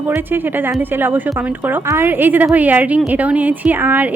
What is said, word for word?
পড়েছে সেটা জানতে চাইলে অবশ্যই কমেন্ট করো। আর এই যে দেখো ইয়াররিং, এটাও নিয়েছি। আর